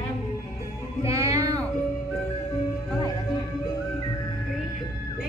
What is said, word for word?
แล้วเท่าไหร่แล้วเนี่ย